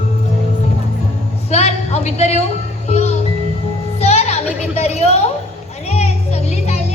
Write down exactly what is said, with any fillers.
Sir हांव भितर येऊ? सर आमी भितर येऊ?